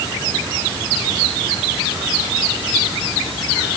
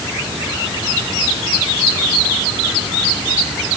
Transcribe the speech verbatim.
(no speech)